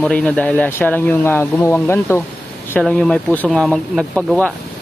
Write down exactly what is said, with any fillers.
Moreno dahil uh, siya lang yung uh, gumawang ganto, siya lang yung may pusong uh, mag nagpagawa